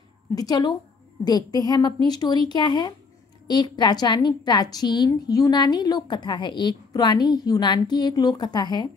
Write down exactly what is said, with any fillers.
चलो देखते हैं हम अपनी स्टोरी क्या है। एक प्राचीन प्राचीन यूनानी लोक कथा है, एक पुरानी यूनान की एक लोक कथा है